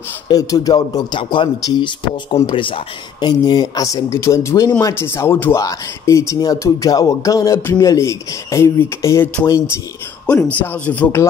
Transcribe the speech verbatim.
e to dwa Doctor Kwame Kyei sports compressor enye asem ke twenty matches awodo a eighteen to dwa o Ghana Premier League e week e twenty onim se House of